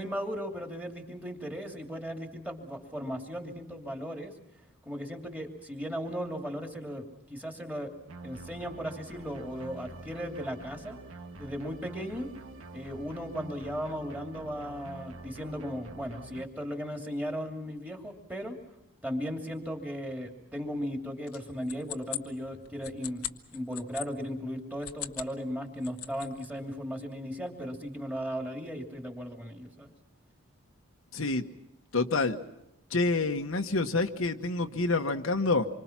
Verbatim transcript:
muy maduro, pero tener distintos intereses y puede tener distintas formación, distintos valores. Como que siento que si bien a uno los valores se lo, quizás se lo enseñan, por así decirlo, o lo adquiere desde la casa, desde muy pequeño, eh, uno cuando ya va madurando va diciendo como, bueno, si esto es lo que me enseñaron mis viejos, pero también siento que tengo mi toque de personalidad y por lo tanto yo quiero in, involucrar o quiero incluir todos estos valores más que no estaban quizás en mi formación inicial, pero sí que me lo ha dado la vida y estoy de acuerdo con ellos, ¿sabes? Sí, total. Che, Ignacio, ¿sabés que tengo que ir arrancando?